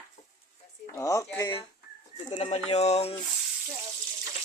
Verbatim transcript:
Okay. Dito naman yung